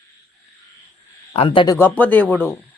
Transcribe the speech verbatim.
అంతటి గొప్ప దేవుడు